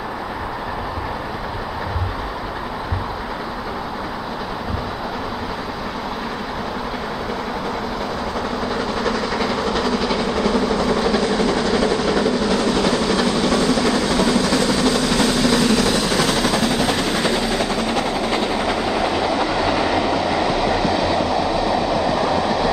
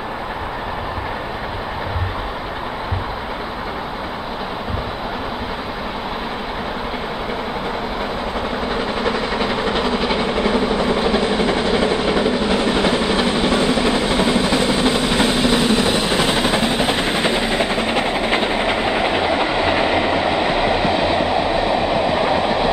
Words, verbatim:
(no speech)